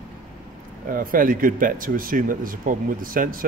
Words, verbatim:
A fairly good bet to assume that there's a problem with the sensor.